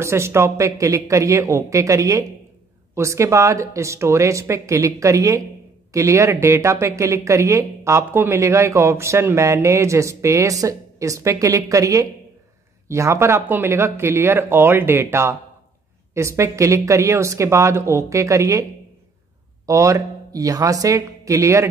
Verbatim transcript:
से स्टॉप पे क्लिक करिए, ओके करिए। उसके बाद स्टोरेज पे क्लिक करिए, क्लियर डेटा पे क्लिक करिए। आपको मिलेगा एक ऑप्शन मैनेज स्पेस, इस पे क्लिक करिए। यहाँ पर आपको मिलेगा क्लियर ऑल डेटा, इस पे क्लिक करिए। उसके बाद ओके करिए और यहाँ से क्लियर